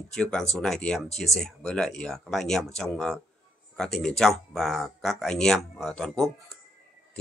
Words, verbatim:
chiếc vàng số này thì em chia sẻ với lại các bạn anh em ở trong các tỉnh miền trong và các anh em ở toàn quốc.